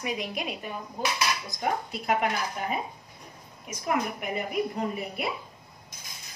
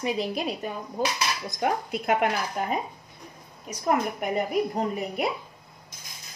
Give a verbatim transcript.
में देंगे, नहीं तो बहुत उसका तीखापन आता है। इसको हम लोग पहले अभी भून लेंगे।